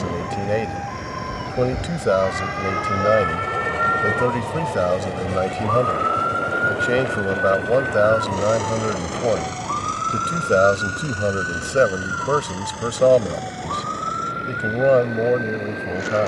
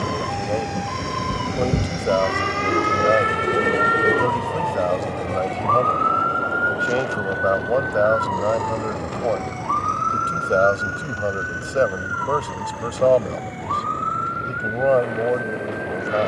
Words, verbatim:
eighteen eighty, twenty-two thousand in eighteen ninety, and thirty-three thousand in nineteen hundred, a change from about one thousand nine hundred twenty to two thousand two hundred seventy persons per sawmill. It can run more nearly full time.